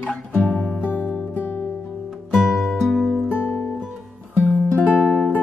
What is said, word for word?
(no speech)